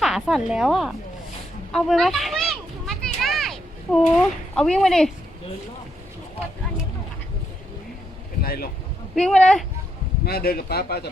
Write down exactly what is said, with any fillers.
ขาสั่นแล้วอ่ะเอาไปไหมวิ่งถึงมันจะได้โอ้เอาวิ่งไปดิเป็นไรหรอกวิ่งไปเลยแม่เดินกับป้าป้าจะ